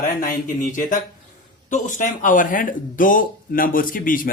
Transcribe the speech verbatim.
है नाइन के नीचे तक, तो उस टाइम आवर हैंड दो नंबर्स के बीच में